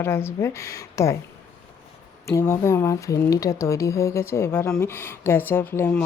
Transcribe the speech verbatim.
আসবে তাই। এভাবে আমার ফিরনিটা তৈরি হয়ে গেছে। এবার আমি গ্যাসের ফ্লেম